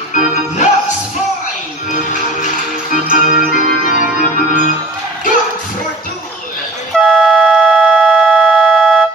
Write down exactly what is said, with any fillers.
Looks fine. Good for two.